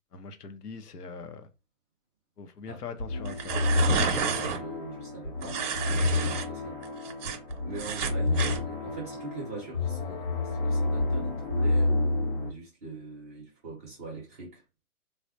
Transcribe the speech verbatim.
Hein, moi, je te le dis, c'est, euh, faut, faut bien Ah, faire attention à ça. je savais pas. Mais en vrai, en fait, c'est toutes les voitures qui sont, qui sont interdites de rouler ou juste le, il faut que ce soit électrique.